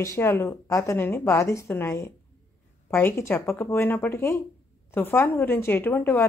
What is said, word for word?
విషయాలు అతనిని బాధిస్తున్నాయి. పైకి చెప్పకపోయినప్పటికీ తుఫాన్ గురించి ఎటువంటి వారు